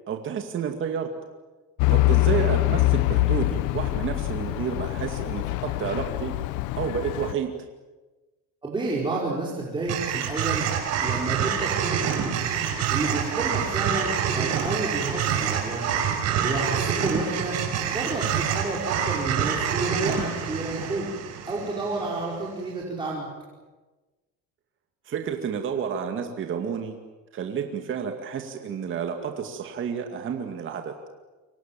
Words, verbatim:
أو تحس إني اتغيّرت. طب إزاي أمثّل بحدودي وأحمي نفسي من غير ما أحس إني فقدت علاقتي أو بقيت وحيد؟ طبيعي بعض الناس تتضايق في الأول لما تبدأ تكون حد اللي بيحكمك فعلا هيتعود يحس بالعلاقة، ولو حسيته وحشة جرب تتحرك أكتر من الناس يريحك يريحوك أو تدور على علاقات جديدة تدعمك. فكرة إني أدوّر على ناس بيدعموني خلّتني فعلًا أحس إن العلاقات الصحية أهم من العدد.